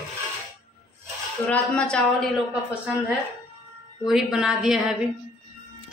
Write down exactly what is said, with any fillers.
तो राजमा चावल ये लोग का पसंद है, वही बना दिया है अभी।